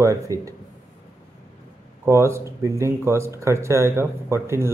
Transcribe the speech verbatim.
Square feet. Cost building cost खर्चा आएगा fourteen